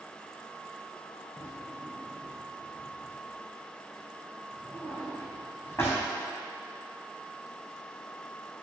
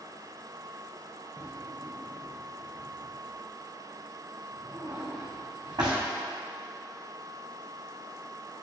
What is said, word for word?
(no speech)